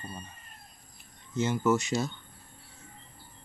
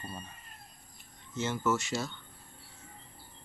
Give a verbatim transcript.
Yan po siya.